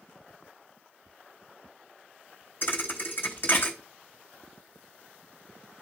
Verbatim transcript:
(no speech)